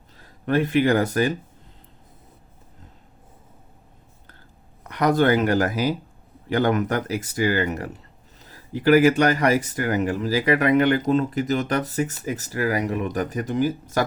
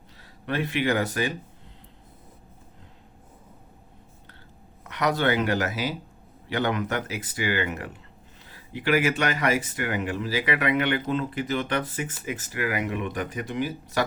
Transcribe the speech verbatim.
now ही figure असेल, हा जो अँगल आहे याला म्हणतात एक्सटेरियर अँगल. इकडे घेतला हा एक्सटेरियर अँगल, म्हणजे एका ट्रायंगल एकूण किती होतात, सिक्स एक्सटेरियर अँगल होतात. हे तुम्ही